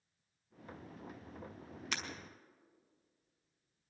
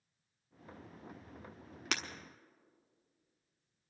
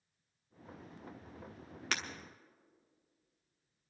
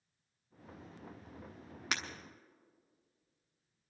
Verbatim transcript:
(no speech)